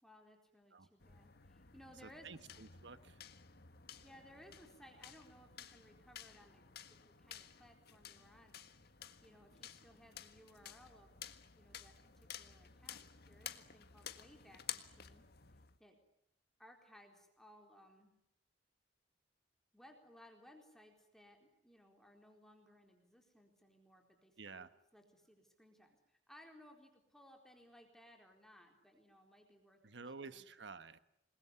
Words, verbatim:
Wow, that's really So too bad. You know, so there is a thanks, s Facebook. yeah, there is a site, I don't know if you can recover it on the the kind of platform you're on. You know, if you still have the U R L of, you know, that particular account, there is a thing called Wayback Machine that archives all, um, web a lot of websites that, you know, are no longer in existence anymore, but they still Yeah. let you see the screenshots. I don't know if you could pull up any like that or not, but, you know, it might be worth You could looking always into. try.